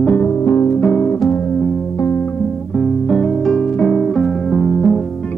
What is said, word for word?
(no speech)